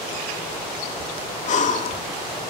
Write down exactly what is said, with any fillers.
(no speech)